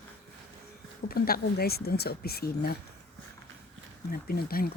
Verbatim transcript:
Pupunta ako guys dun sa opisina na pinuntahan ko